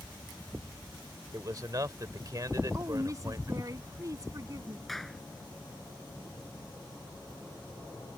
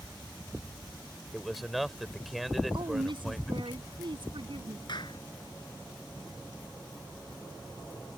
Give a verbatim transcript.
It was enough that the candidate oh, for an Missus appointment... Barry, please forgive me.